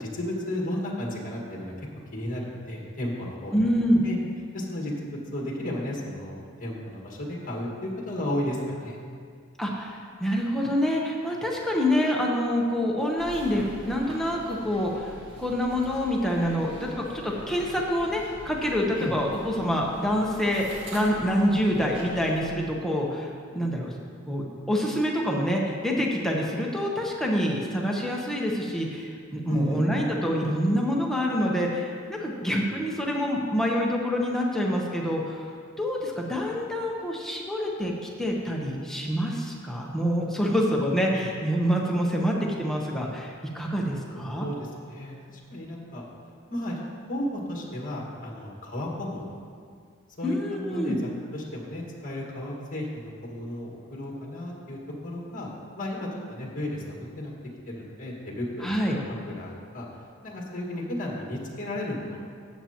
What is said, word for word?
実物どんな感じかなっていうのが結構気になるので、店舗の方で。うーん。で、で、その実物をできればね、その店舗の場所で買うっていうことが多いですかね。あ、なるほどね。ま、確かにね、あの、こうオンラインでなんとなくこう、こんなものみたいなのを、例えばちょっと検索をね、かける、例えばお父様、男性、なん何十代みたいにするとこう、なんだろう、こう、お勧めとかもね、出てきたりすると、確かに探しやすいですし、ん、もうオンラインだといろんなものがあるので、なんか逆にそれも迷いどころになっちゃいますけど、どうですか、だんだんこう絞れてきてたりしますか？もうそろそろね、年末も迫ってきてますが、いかがですか？そうですね。確かになんか、まあ、候補としては、あの、革小物、そうういったものでーん。雑貨としてもね、使える革製品の小物を送ろうかなっていうところが、まあ、今ちょっとね、冬で寒くなってきてるので、手袋とはい。かマフラーとか、なんかそういう風に普段身につけられるもの